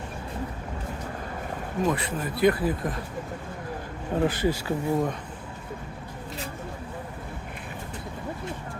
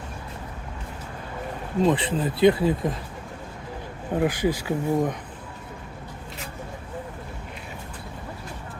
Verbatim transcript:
Мощная техника российская была.